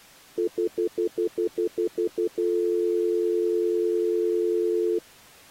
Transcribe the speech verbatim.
(no speech)